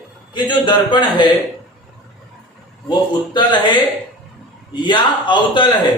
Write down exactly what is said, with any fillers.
कि जो दर्पण है वो उत्तल है या अवतल है।